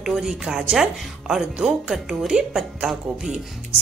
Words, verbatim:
कटोरी गाजर और दो कटोरी पत्ता गोभी।